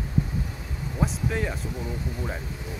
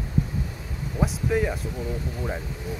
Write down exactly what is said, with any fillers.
waspeya asobola okubula leero